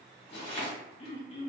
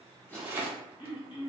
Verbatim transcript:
(no speech)